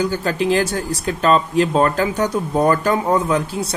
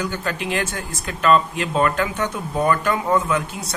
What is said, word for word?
का cutting edge है, इसके टॉप ये बॉटम था तो बॉटम और वर्किंग